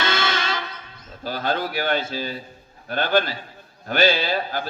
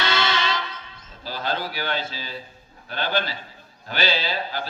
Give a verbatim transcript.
તો સારું કહેવાય છે, બરાબર ને? હવે આપણે